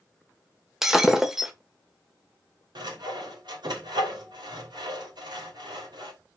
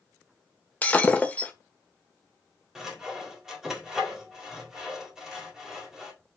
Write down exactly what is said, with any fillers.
(no speech)